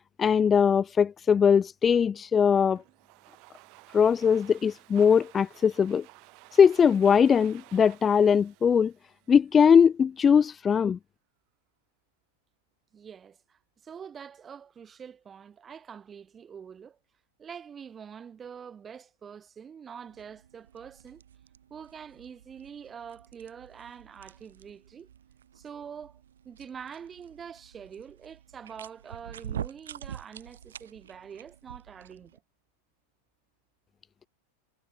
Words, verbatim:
and uh, flexible stage uh, process is more accessible. So it's a widen the talent pool we can choose from. Yes, so that's a crucial point I completely overlook. Like, we want the best person, not just the person who can easily uh, clear an arbitrary. So, demanding the schedule, it's about uh, removing the unnecessary barriers, not adding them.